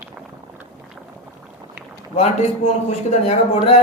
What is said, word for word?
One teaspoon खुश्क धनिया का पाउडर है।